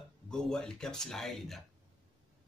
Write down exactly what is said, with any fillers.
جوه الكبس العالي ده.